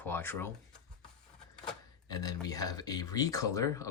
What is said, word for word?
Quadro. And then we have a recolor